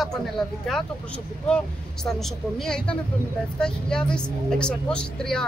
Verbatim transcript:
πανελλαδικά το προσωπικό στα νοσοκομεία ήταν εβδομήντα επτά χιλιάδες εξακόσιοι τριάντα.